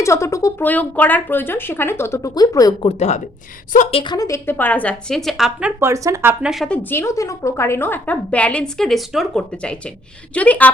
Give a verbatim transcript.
যতটুকু প্রয়োগ করার প্রয়োজন সেখানে ততটুকুই প্রয়োগ করতে হবে। সো এখানে দেখতে পারা যাচ্ছে যে আপনার পার্সন আপনার সাথে যেন তেন প্রকারেণ একটা ব্যালেন্সকে রেস্টোর করতে চাইছেন। যদি